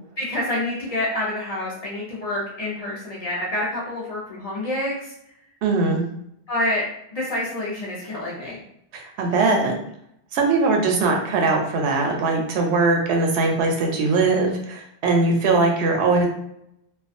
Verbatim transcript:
because I need to get out of the house. I need to work in person again. I've got a couple of work from home gigs, but this isolation is killing me. I bet. Some people are just not cut out for that, like, to work in the same place that you live, and you feel like you're always